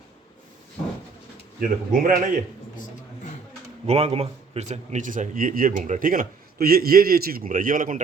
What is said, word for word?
ये देखो घूम रहा है ना, ये घुमा घुमा फिर से नीचे साइड, ये ये घूम रहा है, ठीक है ना। तो ये ये ये चीज़ घूम रहा है, ये वाला कॉन्टैक्ट